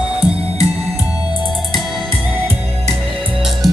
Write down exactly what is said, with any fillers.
(no speech)